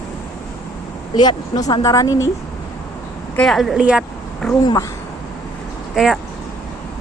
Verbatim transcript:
Lihat Nusantaran ini kayak lihat rumah, kayak